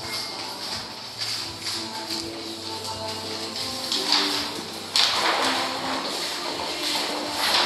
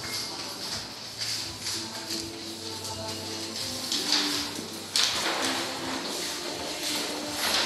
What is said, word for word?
(no speech)